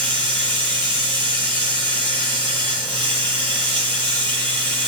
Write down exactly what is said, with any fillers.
(no speech)